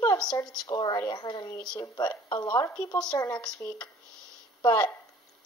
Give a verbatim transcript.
People have started school already, I heard on YouTube, but a lot of people start next week. But